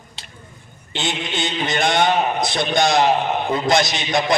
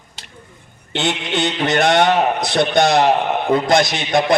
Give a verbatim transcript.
एक एक वेळा स्वतः उपाशी तपास